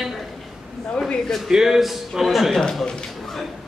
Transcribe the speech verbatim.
That would be a good. Here's what I want to show you.